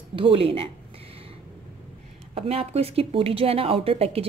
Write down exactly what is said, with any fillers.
धो लेना है। अब मैं आपको इसकी पूरी जो है ना आउटर पैकेजिंग